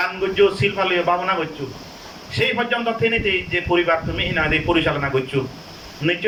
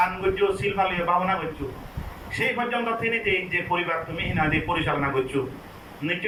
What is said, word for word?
গান গজ্জু শিল্পালয় ভাবনা করছু সেই পর্যন্ত থেনেতে যে পরিবার তুমি ইনাদি পরিচালনা করছু